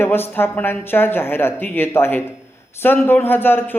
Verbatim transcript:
व्यवस्थापनांच्या जाहिराती येत आहेत. सन दोन हजार